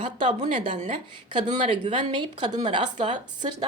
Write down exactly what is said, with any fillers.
Hatta bu nedenle kadınlara güvenmeyip kadınlara asla sır